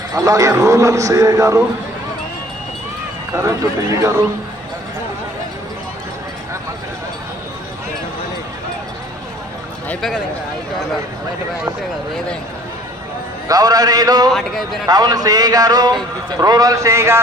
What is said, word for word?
అలాగే rural CI గారు, current DE గారు, గౌరవనీయులు టౌన్ సిఐ గారు, రూరల్ సిఐ గారు